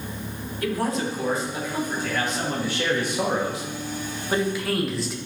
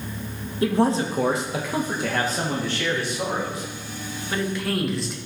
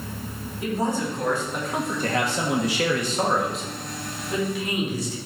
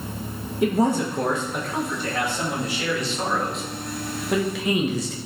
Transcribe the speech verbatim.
It was, of course, a comfort to have someone to share his sorrows, but it pained his